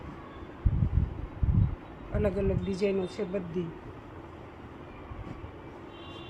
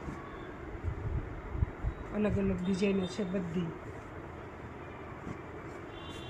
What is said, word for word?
અલગ અલગ ડિઝાઇનો છે બધી.